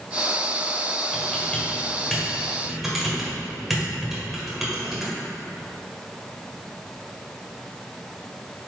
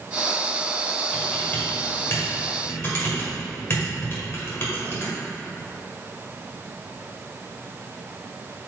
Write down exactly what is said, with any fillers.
(no speech)